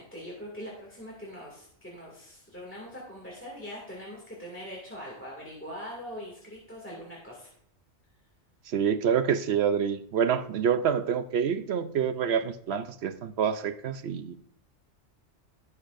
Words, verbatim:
Yo creo que la próxima que nos, que nos reunamos a conversar ya tenemos que tener hecho algo, averiguado, inscritos, alguna cosa. Sí, claro que sí, Adri. Bueno, yo ahorita me tengo que ir, tengo que regar mis plantas que ya están todas secas y